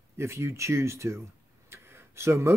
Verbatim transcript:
if you choose to. So most